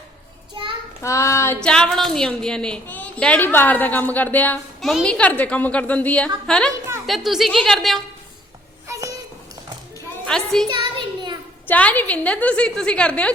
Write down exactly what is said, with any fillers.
ਹਾਂ ਚਾਹ ਬਣਾਉਂਦੀਆਂ ਹੁੰਦੀਆਂ ਨੇ। ਡੈਡੀ ਬਾਹਰ ਦਾ ਕੰਮ ਕਰਦੇ ਆ, ਮੰਮੀ ਘਰ ਦੇ ਕੰਮ ਕਰ ਦਿੰਦੀ ਆ ਹਨਾ। ਤੇ ਤੁਸੀਂ ਕੀ ਕਰਦੇ ਹੋ? ਅਸੀਂ ਚਾਹ ਨਹੀਂ ਪੀਂਦੇ, ਤੁਸੀਂ ਤੁਸੀਂ ਕਰਦੇ ਹੋ